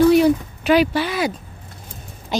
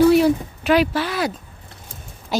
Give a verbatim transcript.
Ano yun? Tripod. Ay,